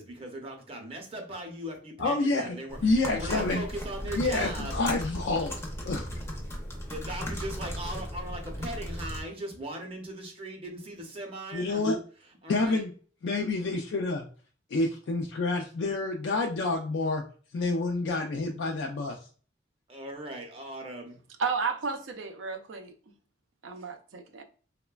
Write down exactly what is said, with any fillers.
because their dogs got messed up by you after you oh yeah them. They were, yeah they were Kevin focused on their yeah job. My fault. The dog was just like on, on like a petting high, just wandering into the street, didn't see the semi. You know what, Kevin, right. Maybe they should have itched and scratched their guide dog more and they wouldn't gotten hit by that bus. All right, Autumn. Oh, I posted it real quick. I'm about to take that.